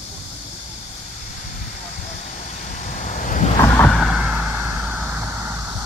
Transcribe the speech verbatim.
(no speech)